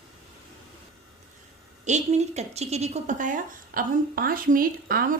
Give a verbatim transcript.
एक मिनट कच्ची कैरी को पकाया। अब हम पाँच मिनट आम और